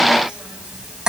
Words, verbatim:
(no speech)